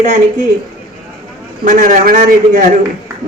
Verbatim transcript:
చేయడానికి మన రమణారెడ్డి గారు